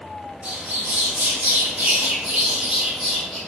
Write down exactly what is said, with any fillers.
(no speech)